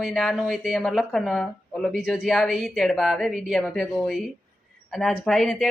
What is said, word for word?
નાનું હોય તે એમાં લખન ઓલો બીજો જે આવે એ તેડવા આવે વિડીયામાં ભેગો હોય. અને આજ ભાઈને